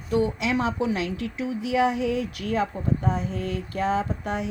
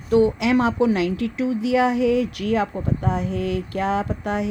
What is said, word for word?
तो एम आपको ninety two दिया है, जी आपको पता है, क्या पता है